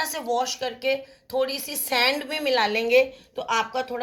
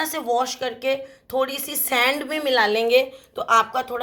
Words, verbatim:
से वॉश करके थोड़ी सी सैंड भी मिला लेंगे तो आपका थोड़ा